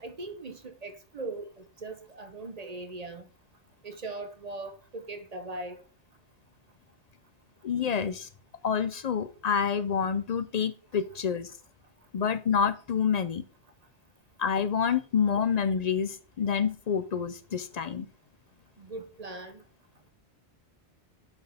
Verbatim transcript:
I think we should explore just around the area, a short walk to get the vibe. Yes, also, I want to take pictures, but not too many. I want more memories than photos this time. Good plan.